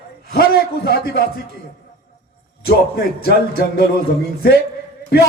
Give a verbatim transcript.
हर एक उस आदिवासी की है जो अपने जल, जंगल और जमीन से